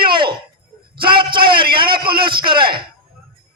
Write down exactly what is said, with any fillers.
जांच हरियाणा पुलिस करे।